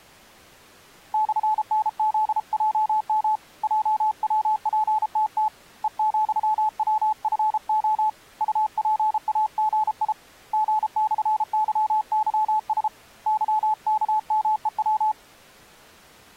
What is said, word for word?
(no speech)